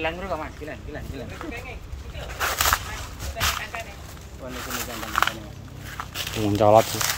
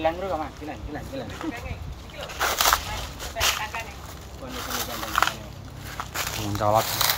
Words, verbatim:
Bilang bro, kawan. Bilang, bilang, bilang. Yang colot.